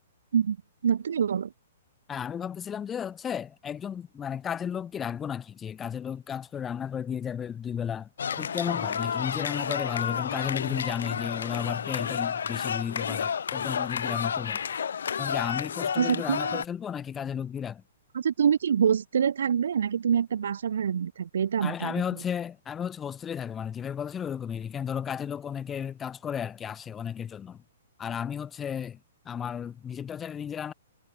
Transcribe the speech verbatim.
হুম, না তুমি বলো। হ্যাঁ, আমি ভাবতেছিলাম যে হচ্ছে একজন মানে কাজের লোক কি রাখবো নাকি, যে কাজের লোক কাজ করে রান্না করে দিয়ে যাবে দুই বেলা। তো কেমন হয়, নাকি নিজে রান্না করে ভালো হবে? কারণ কাজের লোক তুমি জানোই যে ওরা আবার তেল টেল বেশি দিয়ে দিতে পারে, তখন নিজে কি রান্না করবো না। তখন কি আমি কষ্ট করে আচ্ছা একটু রান্না করে ফেলবো, নাকি কাজের লোক দিয়ে রাখবো? আচ্ছা, তুমি কি হোস্টেলে থাকবে নাকি তুমি একটা বাসা ভাড়া নিয়ে থাকবে, এটা আমি আমাকে আমি বলো। হচ্ছে আমি হচ্ছে হোস্টেলে থাকবো, মানে যেভাবে কথা ছিল ওরকমই। এখানে ধরো কাজের লোক অনেকের কাজ করে আর কি, আসে অনেকের জন্য। আর আমি হচ্ছে আমার নিজেরটা হচ্ছে নিজের রান্না